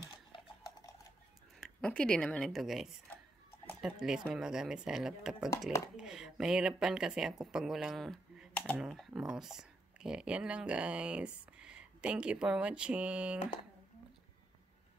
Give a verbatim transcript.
Okay din naman ito guys. At least may magamit sa laptop pag-click. Mahirapan kasi ako pag walang ano, mouse. Kaya yan lang guys. Thank you for watching.